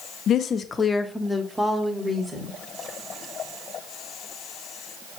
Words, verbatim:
This is clear from the following reason.